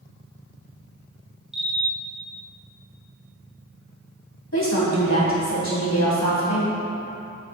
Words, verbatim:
Please don't do that, said Jimmie Dale softly.